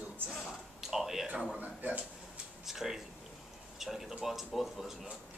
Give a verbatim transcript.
Oh yeah. Kind of what I meant. Yeah. It's crazy. Trying to get the ball to both of us, you know.